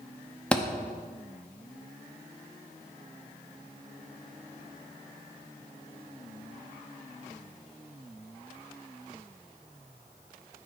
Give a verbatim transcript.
(no speech)